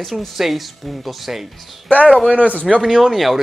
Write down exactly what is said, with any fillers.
es un seis punto seis. Pero bueno, esa es mi opinión y ahora